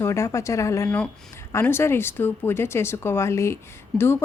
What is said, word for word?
సోడాపచరాలను అనుసరిస్తూ పూజ చేసుకోవాలి. ధూప